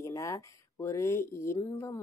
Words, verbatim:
ஒரு இன்பம்